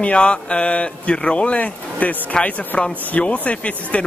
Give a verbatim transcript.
Ja, äh, die Rolle des Kaiser Franz Josef, es ist der